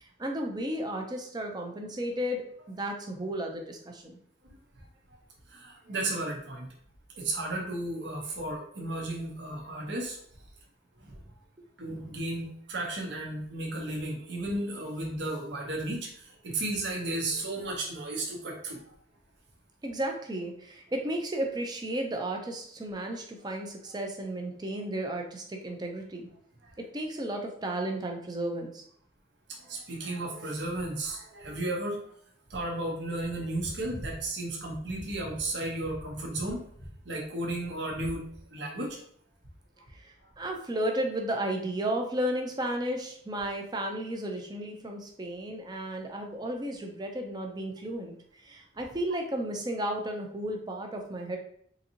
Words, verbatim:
And the way artists are compensated, that's a whole other discussion. That's a valid point. It's harder to uh, for emerging uh, artists to gain traction and make a living, even uh, with the wider reach. It feels like there's so much noise to cut through. Exactly. It makes you appreciate the artists who manage to find success and maintain their artistic integrity. It takes a lot of talent and perseverance. Speaking of perseverance, have you ever thought about learning a new skill that seems completely outside your comfort zone, like coding or new language? I've flirted with the idea of learning Spanish. My family is originally from Spain, and I've always regretted not being fluent. I feel like I'm missing out on a whole part of my head.